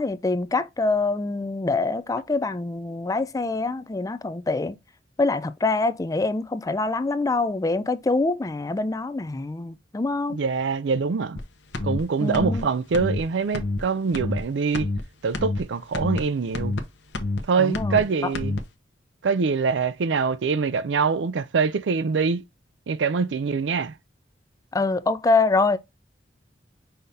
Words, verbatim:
thì tìm cách ờ, để có cái bằng lái xe á, thì nó thuận tiện. Với lại thật ra á, chị nghĩ em không phải lo lắng lắm đâu, vì em có chú mà ở bên đó mà, đúng không? Dạ, dạ đúng ạ. Cũng cũng đỡ một Ừ. phần chứ em thấy mấy có nhiều bạn đi tự túc thì còn khổ hơn em nhiều. Thôi, Đúng có rồi. gì có gì là khi nào chị em mình gặp nhau uống cà phê trước khi em đi. Em cảm ơn chị nhiều nha. Ừ, ok rồi.